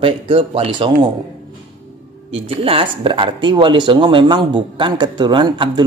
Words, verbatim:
sampai ke Wali Songo. Ya jelas berarti Wali Songo memang bukan keturunan Abdul